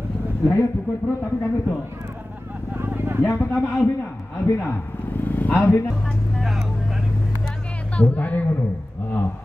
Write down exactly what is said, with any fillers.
Lah ya dukun perut tapi kan itu. Yang pertama Alvina, Alvina. Alvina. Utane ngono. Heeh.